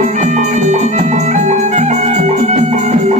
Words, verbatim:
(no speech)